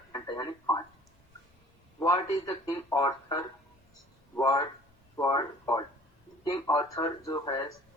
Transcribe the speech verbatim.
यानी पांच. What is the king author word word called? King author जो है